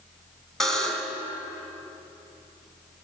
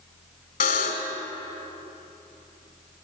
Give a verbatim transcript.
(no speech)